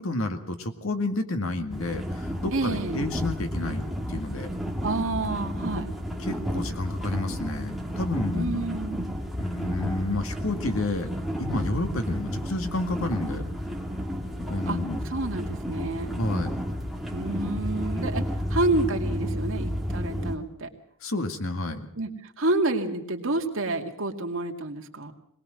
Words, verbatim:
となると直行便出てないんで、どっかで経由ええしなきゃいけないっていうので、ああ、はい。結構時間かかりますね。多うー分、ん。うーん、ま、飛行機で今ヨーロッパ行くのめちゃくちゃ時間かかるんで、ああ、のそうなんですね。はい。うーん。で、え、ハンガリーですよね、行かれたのって。そうですね、はい。ね、ハンガリーにってどうして行こうと思われたんですか？